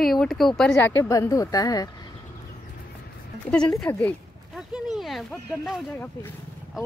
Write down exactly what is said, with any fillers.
ये ऊँट के ऊपर जाके बंद होता है। इतना जल्दी थक गई? थकी नहीं है, बहुत गंदा हो जाएगा फिर।